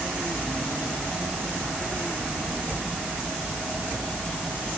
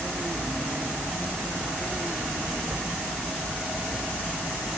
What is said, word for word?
(no speech)